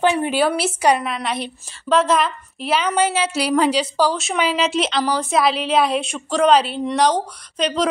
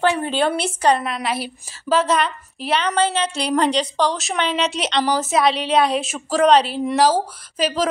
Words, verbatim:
पण video miss करणार नाही. बघा, या महिन्यातली म्हणजेच पौष महिन्यातली अमावस्या आलेली आहे शुक्रवारी नऊ फेब्रुवारी